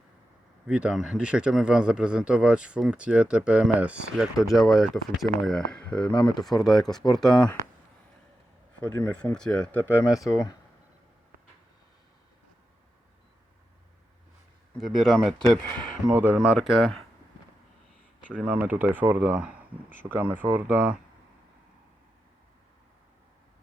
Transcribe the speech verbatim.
Witam. Dzisiaj chciałbym Wam zaprezentować funkcję T P M S. Jak to działa, jak to funkcjonuje. Mamy tu Forda EcoSporta. Wchodzimy w funkcję T P M S-u. Wybieramy typ, model, markę. Czyli mamy tutaj Forda. Szukamy Forda.